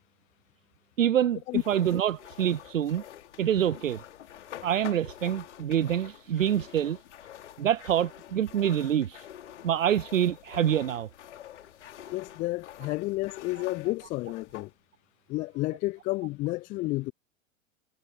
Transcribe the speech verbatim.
Even if I do not sleep soon, it is okay. I am resting, breathing, being still. That thought gives me relief. My eyes feel heavier now. Yes, that heaviness is a good sign, I think. Let, let it come naturally to